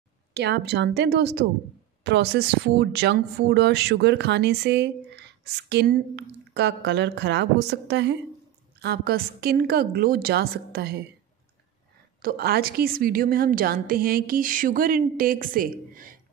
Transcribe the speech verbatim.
क्या आप जानते हैं दोस्तों, प्रोसेस्ड फूड, जंक फूड और शुगर खाने से स्किन का कलर ख़राब हो सकता है, आपका स्किन का ग्लो जा सकता है। तो आज की इस वीडियो में हम जानते हैं कि शुगर इनटेक से